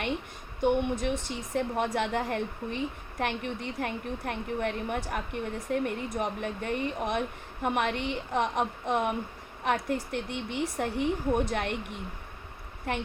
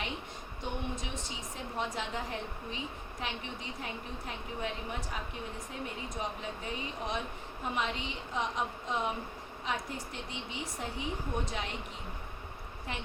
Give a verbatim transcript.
आई तो मुझे उस चीज़ से बहुत ज़्यादा हेल्प हुई। Thank you the, thank you thank you very much. आपकी वजह से मेरी जॉब लग गई और हमारी अब आर्थिक स्थिति भी सही हो जाएगी।